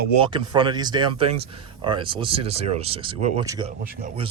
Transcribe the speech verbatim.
walk in front of these damn things. All right, so let's see the zero to sixty. What, what you got? What you got? Where's